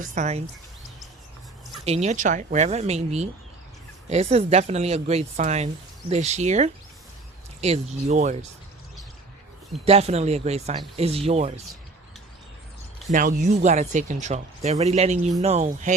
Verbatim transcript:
signs in your chart, wherever it may be. This is definitely a great sign. This year is yours. Definitely a great sign. It's yours. Now you got to take control. They're already letting you know, hey,